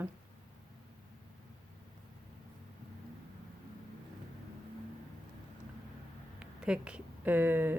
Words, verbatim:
Tek e,